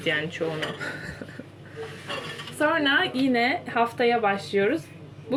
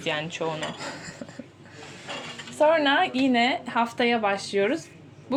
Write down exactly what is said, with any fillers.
Yani çoğunu. Sonra yine haftaya başlıyoruz.